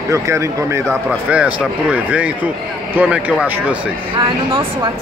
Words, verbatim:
eu quero encomendar para a festa, para o evento. Como é que eu acho vocês? Ah, no nosso WhatsApp.